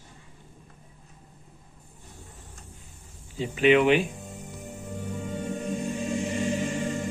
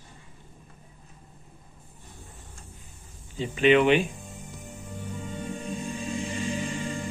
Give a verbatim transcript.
ये प्ले हो गई।